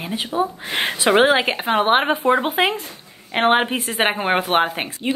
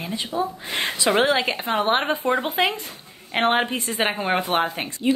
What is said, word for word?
manageable. So I really like it. I found a lot of affordable things and a lot of pieces that I can wear with a lot of things. You